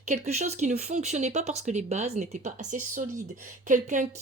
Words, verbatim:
Quelque chose qui ne fonctionnait pas parce que les bases n'étaient pas assez solides. Quelqu'un